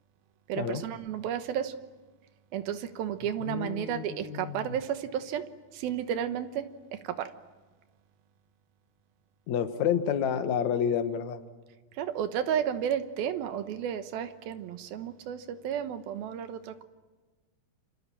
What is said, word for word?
Pero en Claro. persona uno no puede hacer eso. Entonces como que es una manera de escapar de esa situación sin literalmente escapar. No enfrentan la, la realidad, en verdad. Claro, o trata de cambiar el tema, o dile, ¿sabes qué? No sé mucho de ese tema, podemos hablar de otra cosa.